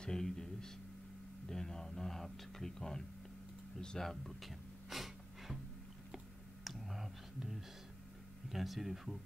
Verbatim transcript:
take this, then I'll now have to click on reserve booking. I'll have this. You can see the full